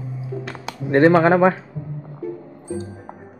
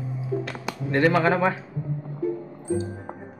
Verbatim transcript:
Dede makan apa?